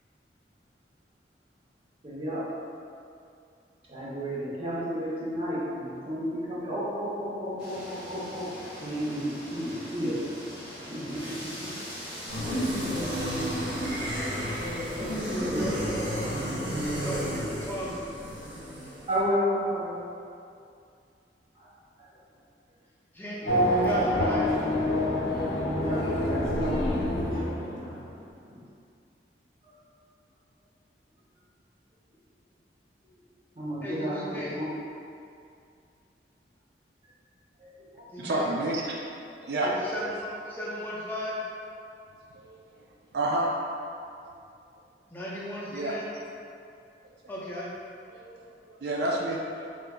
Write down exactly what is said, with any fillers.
So, yep, gotta get ready to cancel it tonight. And as soon as we come, oh, oh, oh, oh, oh, oh, oh, oh. Mm-hmm. Yeah. I will, I will. Can't you I'm hey, you okay? You talking to me? Yeah. seven one five? Uh-huh. ninety-one? Yeah. Okay. Yeah, that's me.